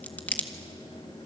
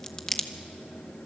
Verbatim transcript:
(no speech)